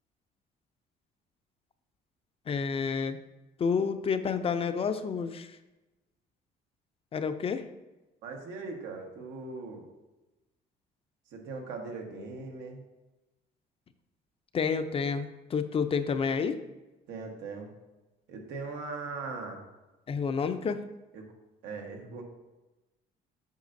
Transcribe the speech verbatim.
É, tu, tu ia perguntar um negócio? Era o quê? Mas e aí, cara? Tu, você tem uma cadeira gamer? Tenho, tenho. Tu, tu tem também aí? Tenho, tenho. Eu tenho uma. Ergonômica? Eu, é, ergo-